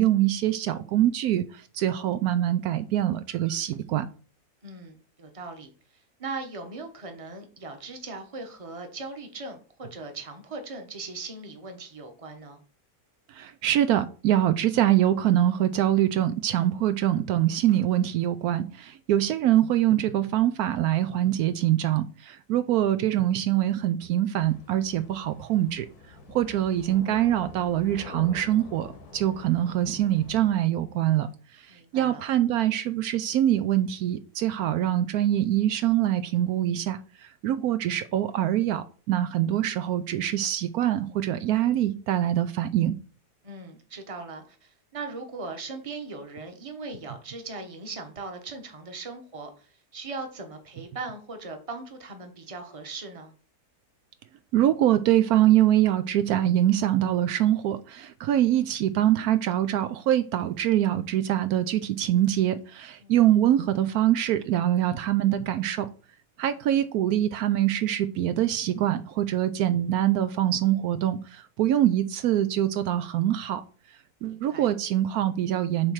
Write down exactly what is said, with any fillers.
用一些小工具，最后慢慢改变了这个习惯。嗯，有道理。那有没有可能咬指甲会和焦虑症或者强迫症这些心理问题有关呢？是的，咬指甲有可能和焦虑症、强迫症等心理问题有关。有些人会用这个方法来缓解紧张。如果这种行为很频繁，而且不好控制，或者已经干扰到了日常生活，就可能和心理障碍有关了。要明白了。判断是不是心理问题，最好让专业医生来评估一下。如果只是偶尔咬，那很多时候只是习惯或者压力带来的反应。嗯，知道了。那如果身边有人因为咬指甲影响到了正常的生活，需要怎么陪伴或者帮助他们比较合适呢？如果对方因为咬指甲影响到了生活，可以一起帮他找找会导致咬指甲的具体情节，用温和的方式聊聊他们的感受，还可以鼓励他们试试别的习惯或者简单的放松活动，不用一次就做到很好。如果明白。情况比较严重，